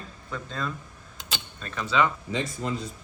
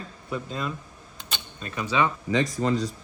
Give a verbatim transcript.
flip down, and it comes out. Next, you want to just